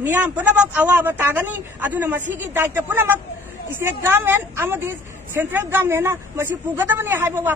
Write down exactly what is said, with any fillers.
मियाम पुनमक अवाबा तागनी अदुना मसीगी दायित्व पुनमक state government अमदि central government मसी पुगदबनी हाइबा